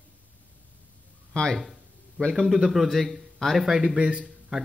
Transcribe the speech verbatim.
Hi, welcome to the project R F I D based